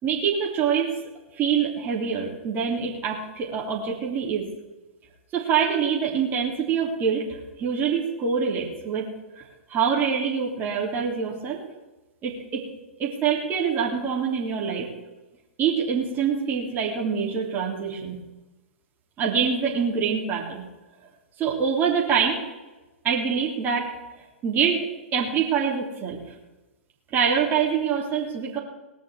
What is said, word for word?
making the choice feel heavier than it act- uh, objectively is. So, finally, the intensity of guilt usually correlates with how rarely you prioritize yourself. It, it, if self care is uncommon in your life, each instance feels like a major transition against the ingrained pattern. So, over the time, I believe that guilt amplifies itself. Prioritizing yourselves becomes